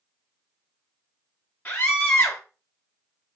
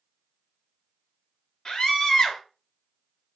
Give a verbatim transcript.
(no speech)